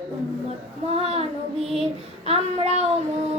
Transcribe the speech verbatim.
উম্মত মহানবীর আমরাও